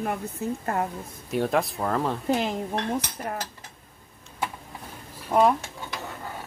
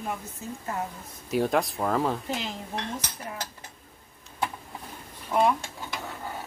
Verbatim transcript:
nove centavos. Tem outras formas? Tem, vou mostrar. Ó.